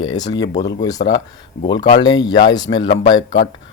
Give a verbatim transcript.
इसलिए बोतल को इस तरह गोल काट लें या इसमें लंबा एक कट